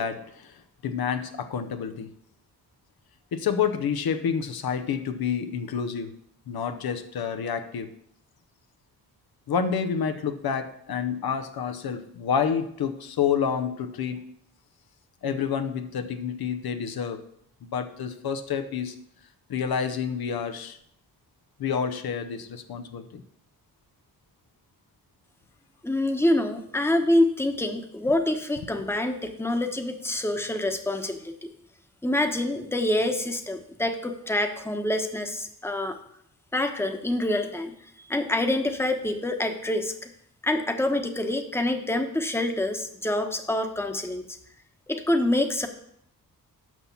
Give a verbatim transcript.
that demands accountability. It's about reshaping society to be inclusive, not just uh, reactive. One day we might look back and ask ourselves why it took so long to treat everyone with the dignity they deserve. But the first step is realizing we are sh- we all share this responsibility. Mm, you know, I have been thinking what if we combine technology with social responsibility? Imagine the A I system that could track homelessness uh, pattern in real time and identify people at risk and automatically connect them to shelters, jobs, or counselings. It could make